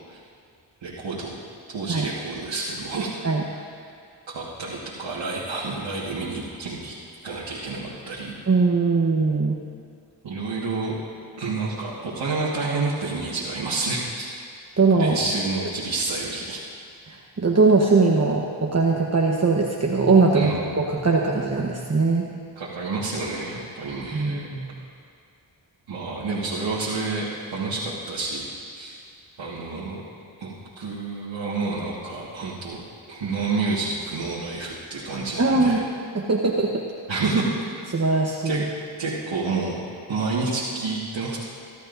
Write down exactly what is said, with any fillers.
レコード、当時レコードですけども、はい、変わったりとか、ライ、ライブ見に行かなきゃいけなかったり、うーん。いろいろ、なんかお金が大変だったイメージがありますね。どの、練習の厳しさより。ど、どの趣味もお金かかりそうですけど、音楽も結構かかる感じなんですね。かかりますよね、やっぱりね。うん、まあ、でもそれはそれで楽しかったし、あの、僕はもうなんか、本当ノーミュージック、ノーライフっていう感じなんで、素晴らしい。け結構もう、毎日聴いてます。